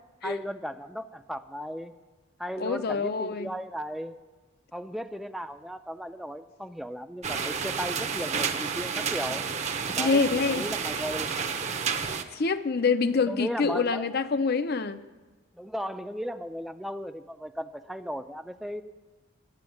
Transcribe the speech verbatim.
hay luôn cả giám đốc sản phẩm này, hay Ôi luôn cả giời lead ơi. đê bê a này. Không biết như thế nào nhá, tóm lại lúc đầu ấy không hiểu lắm nhưng mà thấy chia tay rất nhiều người review các kiểu. Và Ghê mình thế. nghĩ là phải rồi. Khiếp, đến bình thường Tôi kỳ nghĩ là cựu mọi là người người ta không ấy mà. đúng rồi, mình có nghĩ là mọi người làm lâu rồi thì mọi người cần phải thay đổi cái a bê xê.